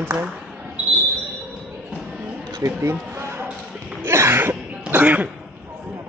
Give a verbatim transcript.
fifteen